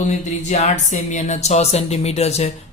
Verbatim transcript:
ની ત્રિજ્યા આઠ સેમી અને છ સેન્ટીમીટર છે.